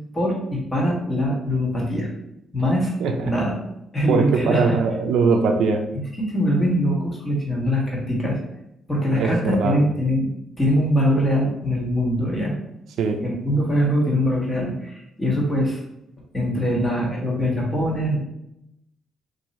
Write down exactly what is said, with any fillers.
por y para la ludopatía. Más nada. Porque para Literal. la ludopatía. Es que te vuelven locos coleccionando las carticas, porque las Es cartas verdad. tienen, tienen, tienen un valor real en el mundo, ¿ya? En Sí, el mundo fuera del juego tiene un valor real. Y eso pues, entre la, los gallapones,